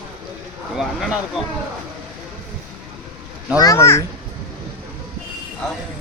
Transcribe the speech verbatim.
இவன் அண்ணனா இருக்கும்.